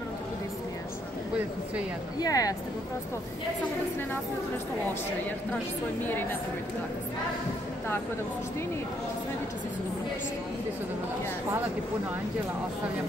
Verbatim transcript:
To bude smiješno. Bude ti sve jedno. Jeste, pa prosto, samo da se ne nastavi to nešto loše, jer traži svoj mir i ne probajte takve stvari. Tako da u suštini, sve tiče svi su dobrodošli. Svi su dobrodošli. Hvala ti puno, Anđela, ostavljam